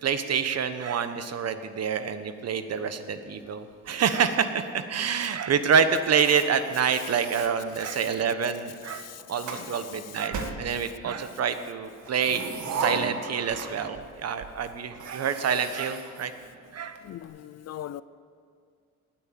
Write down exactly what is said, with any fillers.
PlayStation one is already there and you played the Resident Evil. We tried to play it at night, like around, let's say, eleven, almost twelve midnight. And then we also tried to play Silent Hill as well. Yeah, have you, you heard Silent Hill, right? No, no.